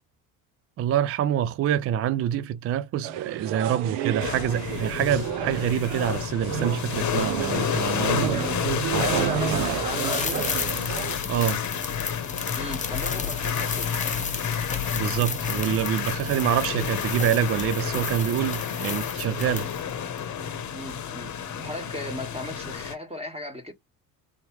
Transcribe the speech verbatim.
الله يرحمه، اخويا كان عنده ضيق في التنفس زي ربو كده، حاجه زي يعني حاجه حاجه غريبه كده على الصدر، بس انا مش فاكر اسمها والله، يعني كان عنده ايه. عارف يعني ايه ربو؟ اه امم كان له بشرة كده. بالظبط، والبخاخه دي معرفش هي كانت بتجيب علاج ولا ايه، بس هو كان بيقول يعني شغاله. امم امم حضرتك ما استعملتش بخاخات ولا اي حاجه قبل كده؟